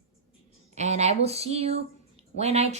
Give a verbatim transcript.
And I will see you when I